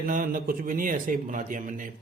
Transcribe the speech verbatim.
ना ना कुछ भी नहीं, ऐसे ही बना दिया मैंने।